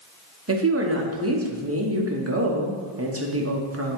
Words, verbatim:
If you are not pleased with me, you can go, answered the oak proudly.